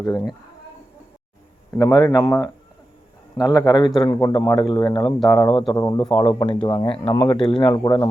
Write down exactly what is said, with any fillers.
இருக்குதுங்க. இந்த மாதிரி நம்ம நல்ல கறவைத்திறன் கொண்ட மாடுகள் வேணாலும் தாராளமாக தொடர்ந்து ஃபாலோ பண்ணிட்டு வாங்க. நம்மகிட்ட இல்லைனாலும் கூட நம்ம